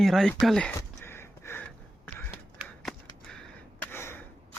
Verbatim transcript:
Radical.